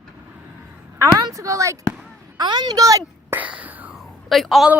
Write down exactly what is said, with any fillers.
I want them to go like, I want them to go like, like all the way.